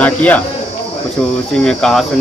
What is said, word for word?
किया कुछ उसी में कहा सुनी